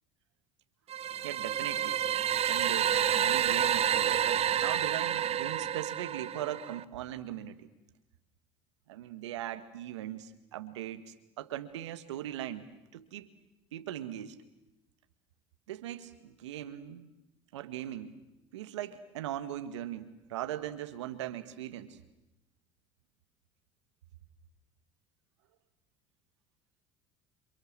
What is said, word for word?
Yeah, definitely. And uh, many games developers now design games specifically for a com- online community. I mean, they add events, updates, a continuous storyline to keep people engaged. This makes game or gaming feels like an ongoing journey rather than just one-time experience.